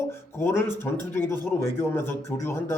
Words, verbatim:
그거를 전투 중에도 서로 외교하면서 교류한다.